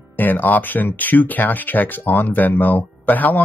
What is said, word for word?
an option to cash checks on Venmo. But how long